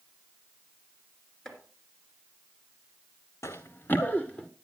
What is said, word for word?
(no speech)